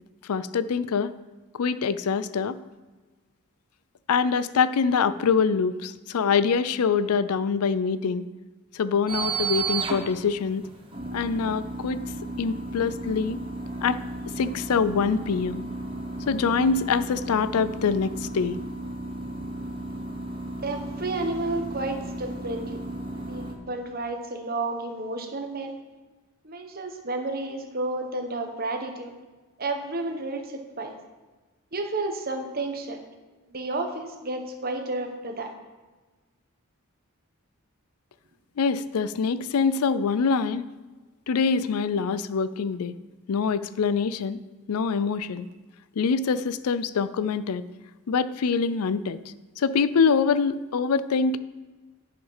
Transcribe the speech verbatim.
faster thinker, quit exhauster, and uh, stuck in the approval loops. So ideas showed uh, down by meeting. So burnout waiting for decisions and uh, quits impulsively at six or one p m. So joins as a startup the next day. Every animal quits differently. People writes a long emotional pen, mentions memories, growth, and uh, gratitude. Everyone reads it twice. You feel something shift. The office gets quieter after that. Yes, the snake sends a one line. Today is my last working day. No explanation, no emotion. Leaves the systems documented but feeling untouched. So people over overthink